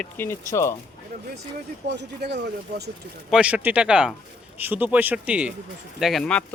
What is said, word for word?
কি নিচ্ছ? পঁয়ষট্টি টাকা। শুধু পঁয়ষট্টি দেখেন মাত্র